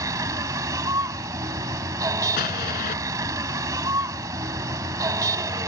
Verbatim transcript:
(no speech)